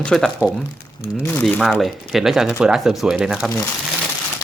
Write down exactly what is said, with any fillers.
ช่วยตัดผมอืมดีมากเลยเห็นแล้วอยากจะเปิดร้านเสริมสวยเลยนะครับเนี่ย